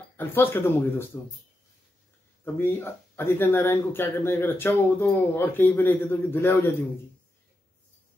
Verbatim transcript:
अल्फाज खत्म हो गए दोस्तों। तभी आदित्य नारायण को क्या करना है, अगर अच्छा हो तो और कहीं पे नहीं थे तो धुलाई हो जाती उनकी।